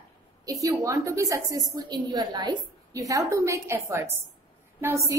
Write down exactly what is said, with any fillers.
If you want to be successful in your life, you have to make efforts. Now see